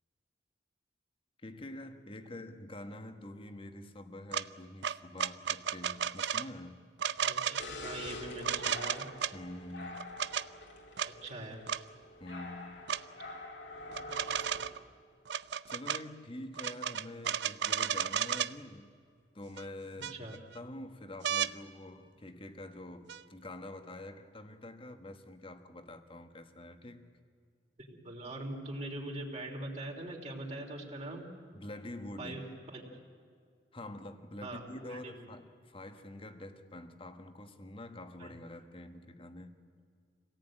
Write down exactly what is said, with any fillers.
केके का एक गाना है, तू ही मेरी सब है तू ही सुबह करके, आपने सुना है? हाँ जी, हाँ ये भी मैंने सुना है। हम्म। अच्छा है। हम्म। चलो भाई ठीक है यार, हमें एक जगह जाना है अभी, तो मैं अच्छा। रखता हूँ। फिर आपने जो वो केके का जो गाना बताया खट्टा मीठा का, मैं सुन के आपको बताता हूँ कैसा है, ठीक? बिल्कुल। और तुमने जो मुझे बैंड बताया था ना, क्या बताया था उसका नाम? Bloody would. फाइव पंच। हाँ मतलब ब्लडी हाँ, वुड और फा, फाइव फिंगर डेथ पंच, आप इनको सुनना, काफी बढ़िया रहते हैं इनके गाने।